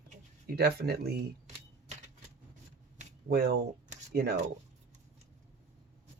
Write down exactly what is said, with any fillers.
you definitely will, you know,